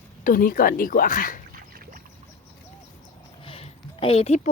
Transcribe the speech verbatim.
ตัวนี้ก่อนดีกว่าค่ะไอ้ที่